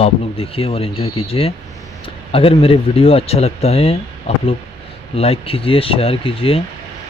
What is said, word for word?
आप लोग देखिए और एंजॉय कीजिए। अगर मेरे वीडियो अच्छा लगता है आप लोग लाइक कीजिए, शेयर कीजिए